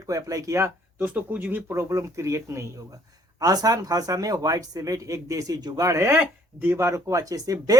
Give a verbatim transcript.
को अप्लाई किया दोस्तों कुछ भी प्रॉब्लम क्रिएट नहीं होगा। आसान भाषा में व्हाइट सीमेंट एक देसी जुगाड़ है, दीवारों को अच्छे से